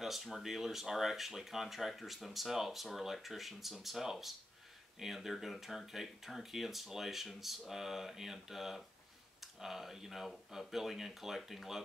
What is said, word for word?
customer dealers are actually contractors themselves or electricians themselves, and they're doing turnkey, turnkey installations uh, and uh, uh, you know, uh, billing and collecting local